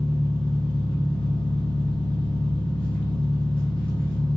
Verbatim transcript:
(no speech)